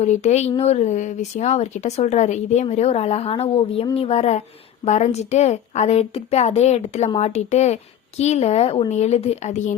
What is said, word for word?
சொல்லிட்டு இன்னொரு விஷயம் அவர்கிட்ட சொல்றாரு. இதே மாதிரி ஒரு அழகான ஓவியம் நீ வர வரைஞ்சிட்டு அதை எடுத்துட்டு போய் அதே இடத்துல மாட்டிட்டு கீழே ஒன்று எழுது, அது